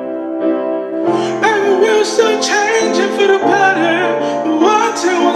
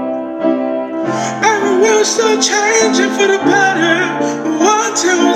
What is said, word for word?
And the world's so changing for the better. What you